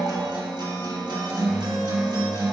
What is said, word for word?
(no speech)